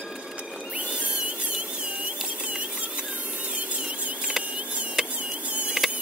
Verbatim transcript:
(no speech)